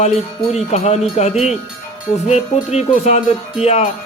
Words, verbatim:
वाली पूरी कहानी कह दी। उसने पुत्री को शांत किया।